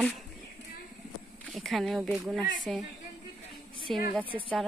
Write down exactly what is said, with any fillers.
এখানেও বেগুন আছে, সিম গাছের চারা